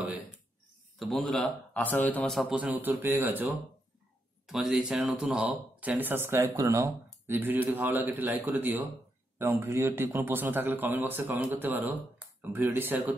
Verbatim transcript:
হবে। তো বন্ধুরা, আশা করি তোমরা সব প্রশ্নের উত্তর পেয়ে গেছো। তোমরা যদি এই চ্যানেল নতুন হও, চ্যানেলটি সাবস্ক্রাইব করে নাও। যদি ভিডিওটি ভালো লাগে একটি লাইক করে দিও, এবং ভিডিওটি কোনো প্রশ্ন থাকলে কমেন্ট বক্সে কমেন্ট করতে পারো, ভিডিওটি শেয়ার করতে